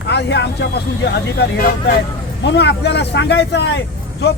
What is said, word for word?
आज हे आमच्यापासून जे अधिकार हिरावत आहेत. म्हणून आपल्याला सांगायचं आहे, जो